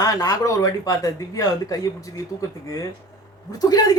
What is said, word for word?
நான் கூட ஒரு வாட்டி பார்த்தேன், திவ்யா வந்து கையை பிடிச்சி தூக்கிறதுக்கு இப்படி தூக்கிடாதீங்க